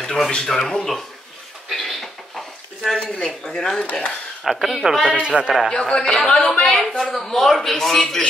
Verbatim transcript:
¿Tú me has visitado el mundo? Eso era en inglés, pues yo no me entera. A cara, sí, lo que se la cara. Yo con el monument, more visit